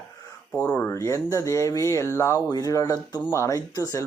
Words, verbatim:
பொருள் எந்த தேவி எல்லா உயிரிடத்தும் அனைத்து செல்